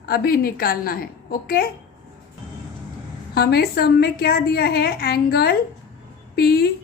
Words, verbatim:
अभी निकालना है। ओके, हमें सम में क्या दिया है, एंगल पी